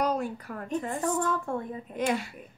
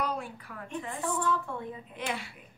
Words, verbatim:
drawing contest. It's so wobbly. Okay. Yeah.